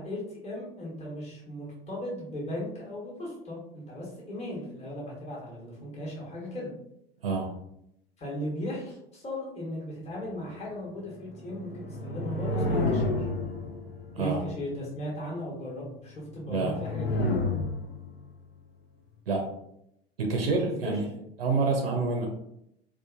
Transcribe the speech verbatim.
اي تي ام انت مش مرتبط ببنك او ببوسطه، انت بس ايميل في الاغلب هتبعت على فودافون كاش او حاجه كده. فاللي بيحصل انك بتتعامل مع حاجه موجوده في الاي تي ام ممكن تستخدمها برضه اسمها كاشير. ايه اه الكاشير ده؟ سمعت عنه او جربت شفت برامج لا، فيها حاجه كده؟ لا، ما الكاشير شفتش. يعني اول مره اسمع عنه منك.